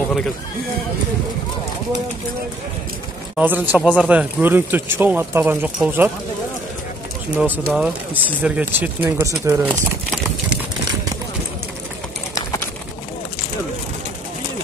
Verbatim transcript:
Азырынча базарда көрүнүктүү чоң аттардан жок болуп жатат. Ошондой болсо дагы биз сиздерге четинен көрсөтө беребиз.